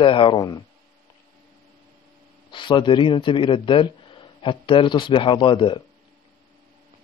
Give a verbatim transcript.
ساهر. الصادري ننتبه إلى الدال حتى لا تصبح ضادا.